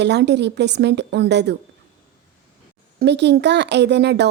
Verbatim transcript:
ఎలాంటి రీప్లేస్మెంట్ ఉండదు. మీకు ఇంకా ఏదైనా డౌట్